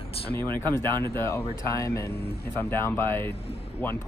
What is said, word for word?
I mean, when it comes down to the overtime and if I'm down by one point,